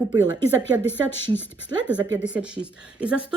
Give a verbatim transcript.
купила. І за п'ятдесят шість, представляєте, за п'ятдесят шість. І за сто